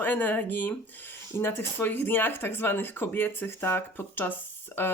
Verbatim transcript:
energii i na tych swoich dniach tak zwanych kobiecych, tak, podczas